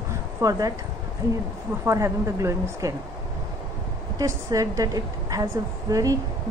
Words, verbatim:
for that, for having the glowing skin. It is said that it has a very